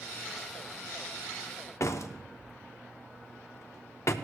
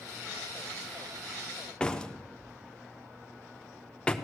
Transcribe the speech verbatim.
(no speech)